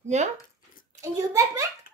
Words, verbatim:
Yeah? And you backpack?